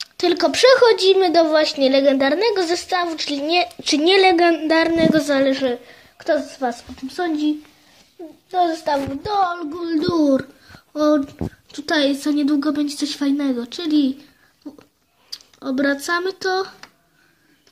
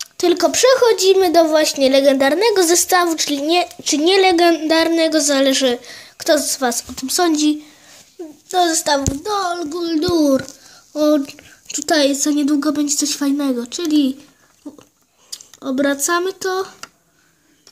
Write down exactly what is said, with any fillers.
Tylko przechodzimy do właśnie legendarnego zestawu, czyli nie, czy nielegendarnego, zależy kto z was o tym sądzi. Do zestawu Dol Guldur. O, tutaj za niedługo będzie coś fajnego, czyli obracamy to.